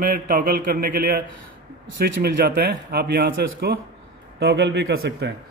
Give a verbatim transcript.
में टॉगल करने के लिए स्विच मिल जाते हैं, आप यहाँ से इसको टॉगल भी कर सकते हैं।